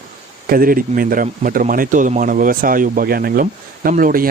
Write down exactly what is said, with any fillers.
கதிரடி இயந்திரம் மற்றும் அனைத்து விதமான விவசாய உபகரணங்களும் நம்மளுடைய